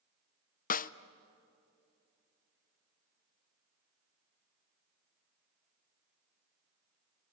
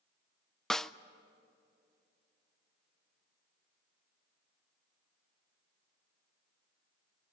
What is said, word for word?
(no speech)